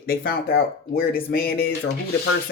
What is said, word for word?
they found out where this man is or who the person